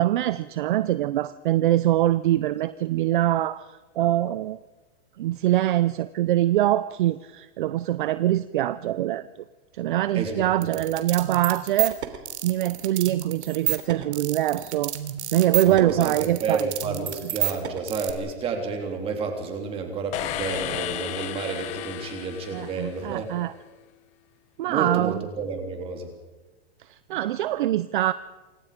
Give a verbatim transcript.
A me sinceramente di andare a spendere soldi per mettermi là eh, in silenzio, a chiudere gli occhi, lo posso fare pure in spiaggia volendo. Cioè me ne vado in spiaggia Esatto. nella mia pace, mi metto lì e comincio a riflettere sull'universo. Perché poi quello fai, Sempre che fai? bello farlo in spiaggia, sai, in spiaggia io non l'ho mai fatto, secondo me è ancora più bello, con il mare che ti concilia il Eh, eh, cervello, eh, no? eh. Molto Ma molto bella come cosa. no, diciamo che mi sta